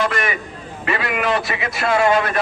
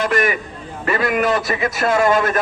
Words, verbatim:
বিভিন্ন চিকিৎসার অভাবে